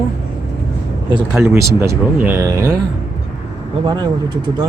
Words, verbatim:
계속 달리고 있습니다 지금. 예. 뭐 많아요 저쪽도.